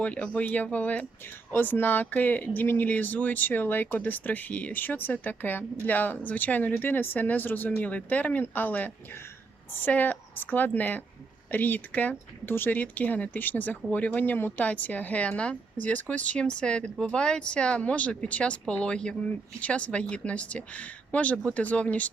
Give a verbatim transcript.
виявили ознаки деміелінізуючої лейкодистрофії. Що це таке? Для звичайної людини це незрозумілий термін, але це складне, рідке, дуже рідке генетичне захворювання, мутація гена, в зв'язку з чим це відбувається, може під час пологів, під час вагітності, може бути зовнішнє